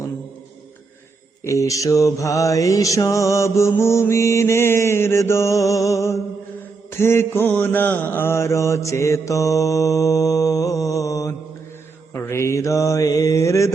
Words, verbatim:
এসো ভাই সব মুমিনের দল, থেকো না আর চেতন হৃদয়ের